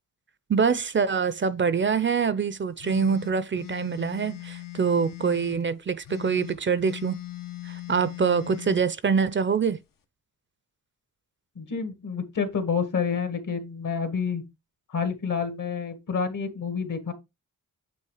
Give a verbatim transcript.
बस अ, सब बढ़िया है। अभी सोच रही हूँ थोड़ा फ्री टाइम मिला है तो कोई नेटफ्लिक्स पे कोई पिक्चर देख लूँ। आप अ, कुछ सजेस्ट करना चाहोगे? जी, पिक्चर तो बहुत सारे हैं, लेकिन मैं अभी हाल ही फिलहाल में पुरानी एक मूवी देखा।